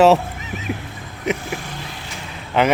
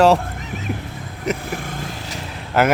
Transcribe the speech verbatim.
Ang